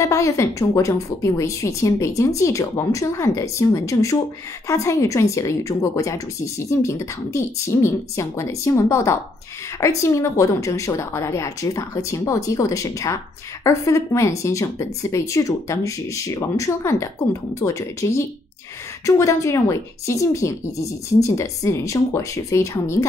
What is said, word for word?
在八月份，中国政府并未续签北京记者王春汉的新闻证书，他参与撰写了与中国国家主席习近平的堂弟齐明相关的新闻报道，而齐明的活动正受到澳大利亚执法和情报机构的审查，而 Philip Wan 先生本次被驱逐，当时是王春汉的共同作者之一。中国当局认为，习近平以及其亲戚的私人生活是非常敏感